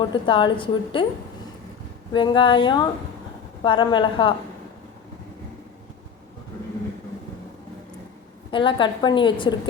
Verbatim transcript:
போட்டு தாளித்து விட்டு வெங்காயம் வரமிளகாய் எல்லாம் கட் பண்ணி வச்சுருக்கேன்.